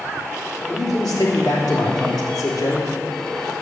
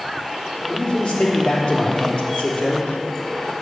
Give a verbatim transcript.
Everything's taken back to my hands, is it, Joe?